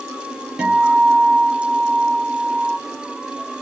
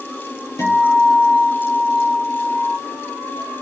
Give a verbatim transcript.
(no speech)